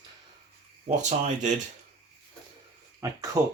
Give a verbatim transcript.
what I did, I cut